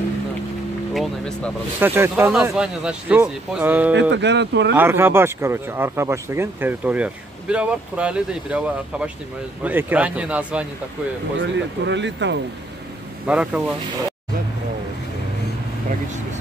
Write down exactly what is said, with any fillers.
Ровные места образуются. Два названия, значит, есть и поздние. Это гора Турали. Архабаш, короче. Архабаш деген территория. Бiri var Turali değil, biri var Arkabaş değil. Раннее название такое, позднее такое. Турали Таун. Баракаллах. Трагически.